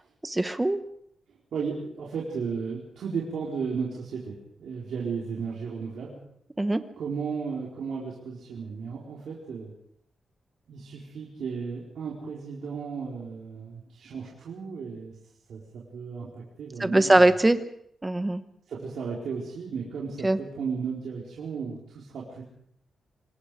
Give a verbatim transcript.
C'est fou. Oui, en fait, heu, tout dépend de notre société, heu, via les énergies renouvelables. Mmh mh. Comment, heu, comment elle va se positionner. Mais en en fait, heu, il suffit qu'il y ait un président, heu, qui change tout et ça ça peut impacter Ça peut vraiment, heu s'arrêter? Mmh mh. Ça peut s'arrêter aussi, mais comme ça peut OK. prendre une autre direction où tout sera plus